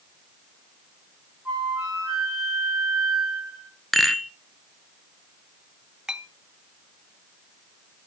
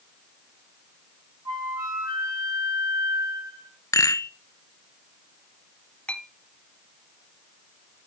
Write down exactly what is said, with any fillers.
(no speech)